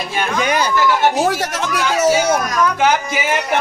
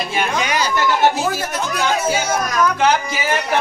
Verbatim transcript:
Uy, nagkakabit. Cupcake.